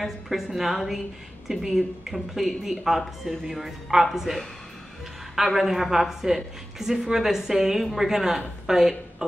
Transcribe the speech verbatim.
personality to be completely opposite of yours. Opposite. I'd rather have opposite, because if we're the same, we're gonna fight a